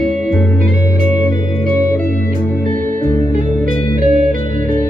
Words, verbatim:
(no speech)